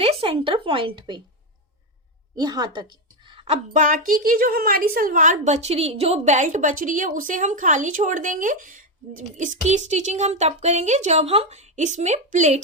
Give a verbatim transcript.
Centre point पे यहाँ तक। अब बाकी की जो हमारी सलवार बच रही, जो बेल्ट बच रही है, उसे हम खाली छोड़ देंगे। इसकी स्टिचिंग हम तब करेंगे जब हम इसमें प्लेट